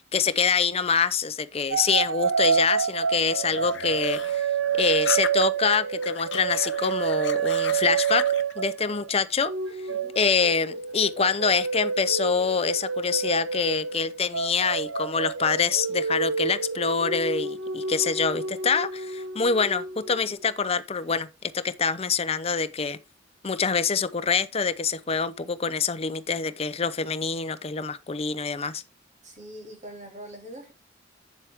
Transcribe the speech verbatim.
que se queda ahí nomás, o sea, que sí es gusto y ya, sino que es algo que eh, se toca, que te muestran así como un flashback de este muchacho. Eh, y cuándo es que empezó esa curiosidad que, que él tenía y cómo los padres dejaron que la explore y, y qué sé yo, ¿viste? Está muy bueno. Justo me hiciste acordar por, bueno, esto que estabas mencionando de que muchas veces ocurre esto, de que se juega un poco con esos límites de qué es lo femenino, qué es lo masculino y demás. Sí, y con los roles de